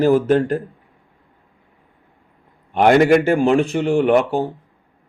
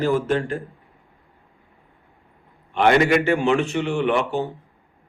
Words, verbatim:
వద్దంటే ఆయనకంటే మనుషులు లోకం